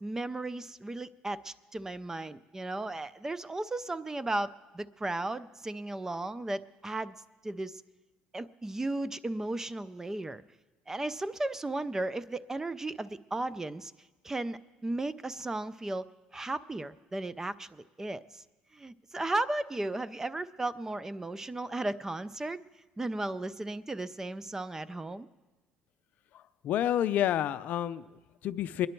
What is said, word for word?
memories really etched to my mind. You know, Eh, there's also something about the crowd singing along that adds to this em- huge emotional layer. And I sometimes wonder if the energy of the audience can make a song feel happier than it actually is. So, how about you? Have you ever felt more emotional at a concert than while listening to the same song at home? Well, yeah. Um, to be fair.